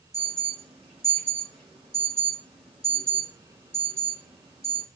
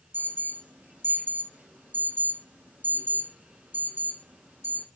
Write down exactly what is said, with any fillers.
(no speech)